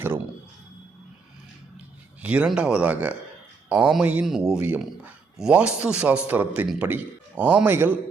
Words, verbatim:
தரும். இரண்டாவதாக ஆமையின் ஓவியம். வாஸ்து சாஸ்திரத்தின்படி ஆமைகள்